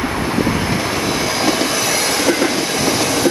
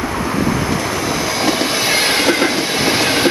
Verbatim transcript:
(no speech)